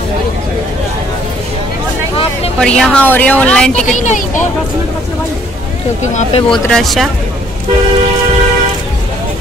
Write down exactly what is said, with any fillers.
और यहाँ हो रही है ऑनलाइन टिकट बुक क्योंकि वहाँ पे बहुत रश है।